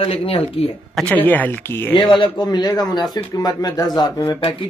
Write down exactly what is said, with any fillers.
लेकिन ये हल्की है। अच्छा, ये हल्की है। ये वाले को मिलेगा मुनासिब कीमत में दस हजार रुपए में पैकेज।